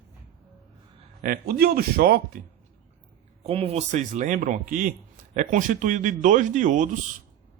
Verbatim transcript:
É, o diodo Schottky, como vocês lembram aqui, é constituído de dois diodos